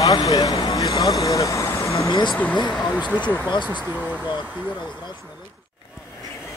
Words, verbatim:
Tako je, je tako jer na mjestu ne, ali u slučaju opasnosti ova aktivira zračna elektrika.